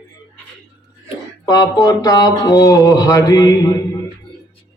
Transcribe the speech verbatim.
পাপ তাপ হারি